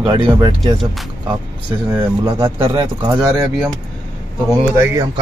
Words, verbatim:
गाड़ी में बैठ के सब आपसे मुलाकात कर रहे हैं। तो कहाँ जा रहे हैं अभी हम, तो मम्मी बताएगी हम